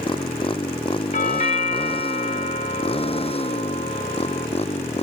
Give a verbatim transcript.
(no speech)